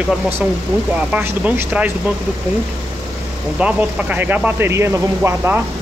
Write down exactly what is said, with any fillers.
Agora mostrar um, a parte do banco de trás do banco do ponto. Vamos dar uma volta para carregar a bateria, nós vamos guardar